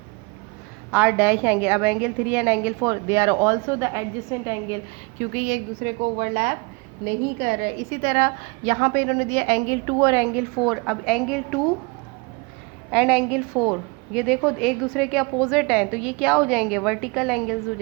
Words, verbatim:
Are dash angle, अब angle three and angle four they are also the adjacent angle, क्योंकि ये एक दूसरे को ओवरलैप नहीं कर रहे। इसी तरह यहाँ पे इन्होंने दिया एंगल टू और एंगल फोर, अब angle two and angle four ये देखो एक दूसरे के अपोजिट हैं, तो ये क्या हो जाएंगे, वर्टिकल एंगल्स हो